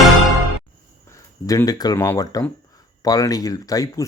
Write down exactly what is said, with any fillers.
திண்டுக்கல் மாவட்டம் பழனியில் தைப்பூச